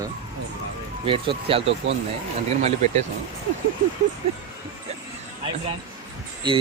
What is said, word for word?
వేడి చూస్తే చాలా తక్కువ ఉంది, అందుకని మళ్ళీ పెట్టేసాం. ఇది